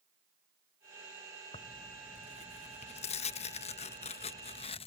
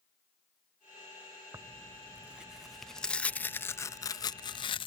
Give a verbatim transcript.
(no speech)